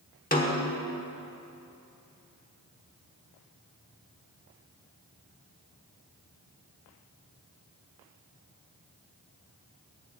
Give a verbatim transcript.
(no speech)